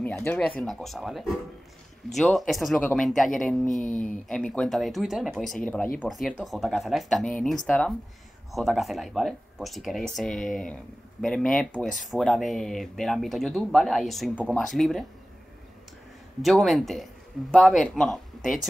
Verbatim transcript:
Mira, yo os voy a decir una cosa, ¿vale? Yo, esto es lo que comenté ayer en mi, en mi cuenta de Twitter, me podéis seguir por allí, por cierto, J K C Live, también en Instagram, J K C Live, ¿vale? Pues si queréis eh, verme, pues fuera de, del ámbito YouTube, ¿vale? Ahí soy un poco más libre. Yo comenté, va a haber, bueno, de hecho...